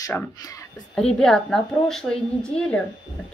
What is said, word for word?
Ребят, на прошлой неделе